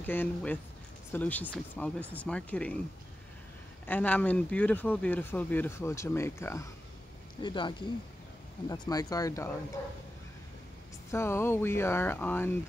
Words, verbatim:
Again with Solutions Mixed Small Business Marketing, and I'm in beautiful beautiful beautiful Jamaica. Hey doggy, and that's my guard dog. So we are on